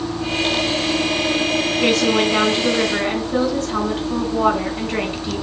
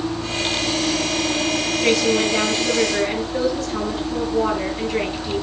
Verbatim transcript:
Jason went down to the river and filled his helmet full of water and drank deep.